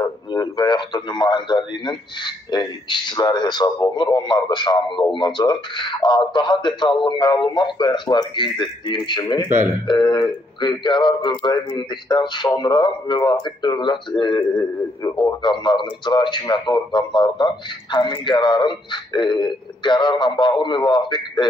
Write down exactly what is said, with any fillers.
və yaxud da nümayəndəliyinin işçiləri hesab olunur. Onlar da şamil olunacaq. Daha detallı məlumat bayaqlar qeyd etdiyim kimi qərar qüvvəyə mindikdən sonra müvafiq dövlət orqanlarının, icra hakimiyyəti orqanlarından həmin qərarın qərarla bağlı müvafiq